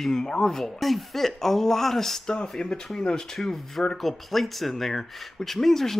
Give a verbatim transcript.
marvel. They fit a lot of stuff in between those two vertical plates in there, which means there's